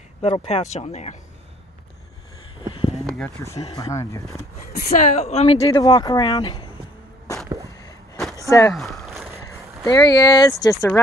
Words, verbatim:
little pouch on there. And you got your seat behind you. So let me do the walk around. So there he is, just a